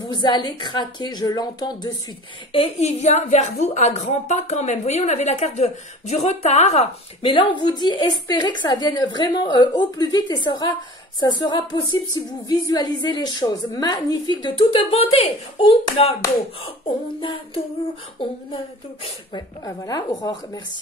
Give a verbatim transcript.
Vous allez craquer, je l'entends de suite. Et il vient vers vous à grands pas quand même. Vous voyez, on avait la carte de, du retard. Mais là, on vous dit, espérez que ça vienne vraiment euh, au plus vite et ça sera, ça sera possible si vous visualisez les choses. Magnifique, de toute beauté. On adore, on adore, on adore. Ouais, euh, voilà, Aurore, merci.